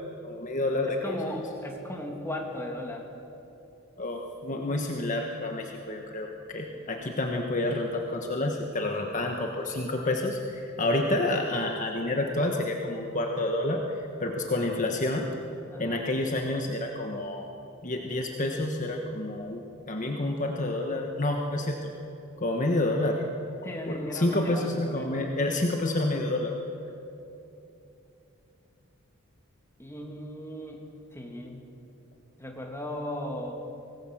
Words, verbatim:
como mil dólares Es como, piensas. es como un cuarto de dólar. Oh, mu- muy similar a México, yo creo, porque aquí también podías rentar consolas y te las rentaban como por cinco pesos. Ahorita, a, a dinero actual, sería como un cuarto de dólar, pero pues con la inflación, en Ajá. aquellos años era como die- diez pesos, era como también como un cuarto de dólar. No, no es cierto, como medio dólar. Sí, era cinco medio. pesos era como me- era cinco pesos era medio dólar. Y sí, recuerdo.